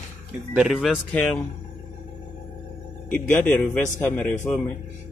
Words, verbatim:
the reverse cam, it got a reverse camera, you feel me?